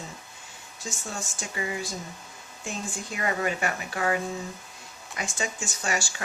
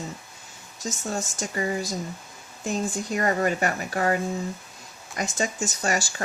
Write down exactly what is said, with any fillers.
and just little stickers and things. Here I wrote about my garden. I stuck this flashcard